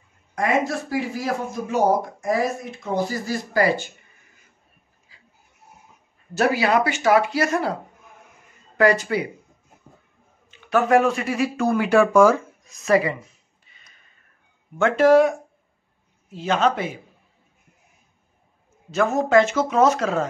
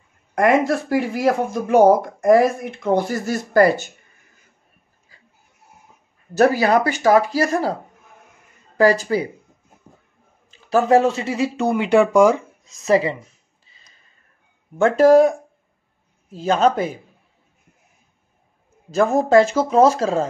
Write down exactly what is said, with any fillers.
and the speed V F of the block as it crosses this patch. जब यहाँ पे start किया था ना पैच पे, तब वेलोसिटी थी टू मीटर पर सेकेंड, बट यहाँ पे जब वो पैच को क्रॉस कर रहा है